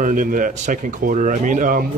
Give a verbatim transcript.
Turned in that second quarter. I mean, um,